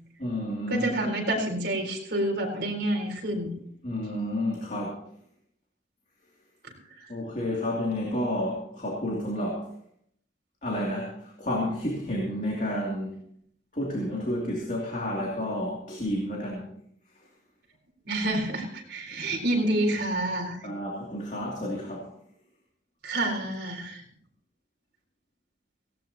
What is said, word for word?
ก็จะทำให้ตัดสินใจซื้อแบบได้ง่ายขึ้นอืมครับโอเคครับยังไงก็ขอบคุณสำหรับอะไรนะความคิดเห็นในการพูดถึงเรื่องธุรกิจเสื้อผ้าแล้วก็ครีมแล้วกันยินดีค่ะอ่าขอบคุณครับสวัสดีครับค่ะ